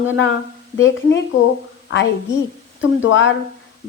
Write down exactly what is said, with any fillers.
अंगना देखने को आएगी। तुम द्वार